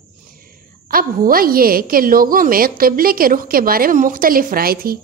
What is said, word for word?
अब हुआ ये कि लोगों में क़िबले के रुख के बारे में मुख्तलिफ राय थी।